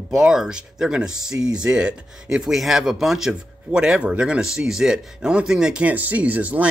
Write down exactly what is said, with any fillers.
bars, they're going to seize it. If we have a bunch of whatever, they're going to seize it. The only thing they can't seize is land.